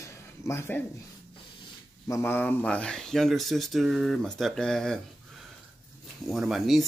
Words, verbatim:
my family. My mom, my younger sister, my stepdad, one of my nieces.